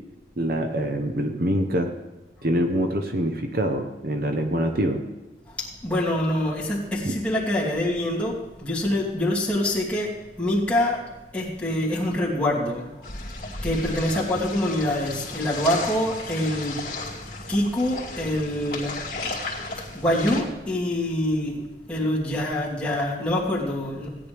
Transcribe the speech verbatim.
La eh, minca tiene algún otro significado en la lengua nativa. Bueno, no, esa, esa sí te la quedaría debiendo. Yo solo, yo solo sé que Minca este, es un resguardo que pertenece a cuatro comunidades: el Arhuaco, el Kiku, el Wayuu y el Ya, ya, no me acuerdo,